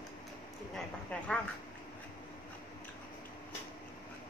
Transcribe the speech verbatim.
กินไหนปะไหนข้าง